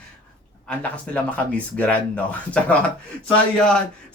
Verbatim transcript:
ang lakas nila maka-Miss Grand, no? So, yun.